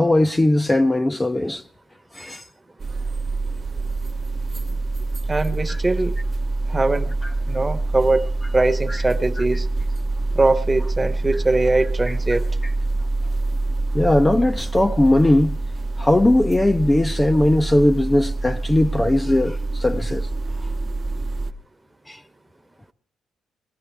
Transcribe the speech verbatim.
how I see the sand mining surveys. And we still haven't you know covered pricing strategies, profits, and future A I trends yet. Yeah, now let's talk money. How do A I based sand mining survey business actually price their services?